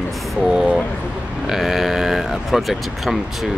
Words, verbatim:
for uh, a project to come to